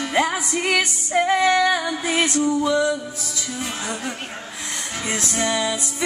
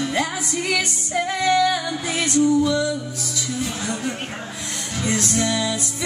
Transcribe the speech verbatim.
As he said these words to her, his eyes